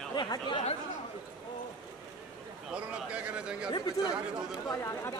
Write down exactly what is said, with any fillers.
वरुण, आप क्या कहना चाहेंगे?